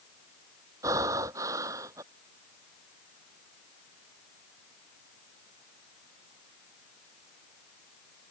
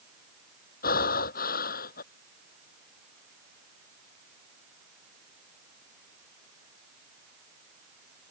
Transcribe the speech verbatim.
(no speech)